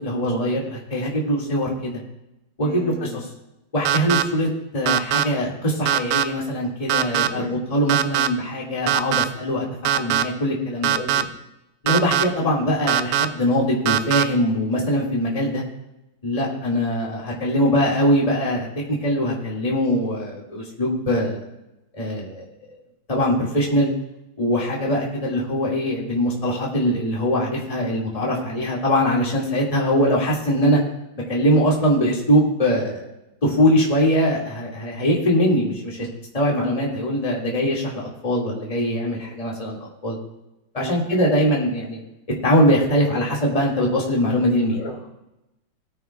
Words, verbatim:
اللي هو صغير هاجي هاجيب له صور كده، وأجيب له قصص، واحكيها له بصورة حاجة قصة حقيقية مثلًا كده، أربطها له مثلًا بحاجة، أقعد أسأله، أتفاعل معاه، كل الكلام ده. لو باحكيها طبعًا بقى لحد ناضج وفاهم ومثلًا في المجال ده، لأ أنا هاكلمه بقى أوي بقى technical وهاكلمه بأسلوب آآ طبعًا professional وحاجة بقى كده اللي هو إيه، بالمصطلحات ال اللي هو عارفها المُتعارف عليها، طبعًا علشان ساعتها هو لو حَس إن أنا باكلمه أصلًا بأسلوب طفولي شوية ه ه هيقفل منّي، مش مش هيستوعب معلومات، هيقول ده ده جاي يشرح لأطفال والّا جاي يعمل حاجة مثلًا لأطفال، فعشان كده دايمًا يعني التعامل بيختلف على حسب بقى أنت بتوصّل المعلومة دي لمين.